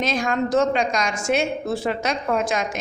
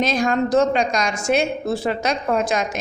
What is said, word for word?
ने हम दो प्रकार से दूसरों तक पहुंचाते हैं।